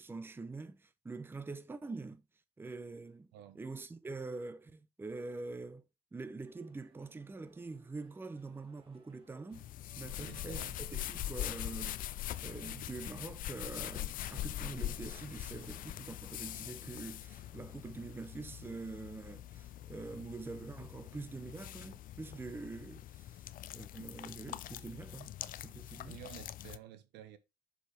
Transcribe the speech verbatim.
son chemin, le Grand Espagne. Euh, Wow. et aussi euh, euh, l'é- l'équipe du Portugal qui regorge normalement beaucoup de talent. Mais cette, cette équipe euh, euh, du Maroc euh, a pu prendre le dessus de cette équipe. Donc on peut décider que la Coupe deux mille vingt-six euh, euh, nous réservera encore plus de miracles, hein, plus de, euh, de- plus de miracles, hein, effectivement. Oui, on espère, on espère.